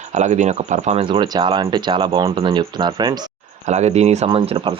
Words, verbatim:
అలాగే దీని యొక్క పర్ఫార్మెన్స్ కూడా చాలా అంటే చాలా బాగుంటుందని చెప్తున్నారు ఫ్రెండ్స్. అలాగే దీనికి సంబంధించిన